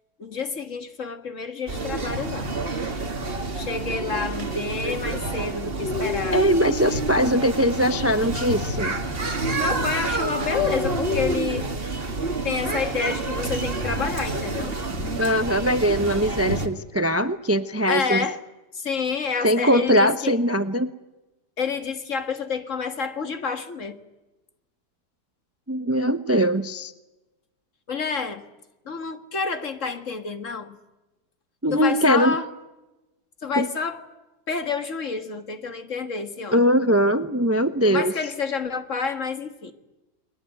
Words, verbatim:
No dia seguinte foi meu primeiro dia de trabalho lá. Cheguei lá bem mais cedo do que esperava. Ei, mas seus pais, o que, que eles acharam disso? Meu pai achou uma beleza, porque ele tem essa ideia de que você tem que trabalhar, entendeu? Aham, uhum, vai ganhando uma miséria sendo escravo, quinhentos reais. É, sim. É, sem contrato, sem que, nada. Ele disse que a pessoa tem que começar por debaixo mesmo. Meu Deus. Mulher, não, não quero tentar entender, não. Tu não vai quero. só... Tu vai só perder o juízo, tentando entender esse homem. Uhum, meu Deus. Mais que ele seja meu pai, mas enfim.